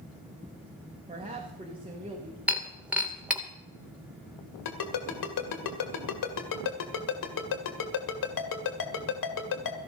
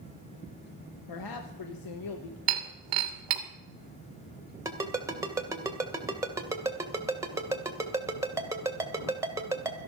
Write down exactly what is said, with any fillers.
Perhaps pretty soon you'll be.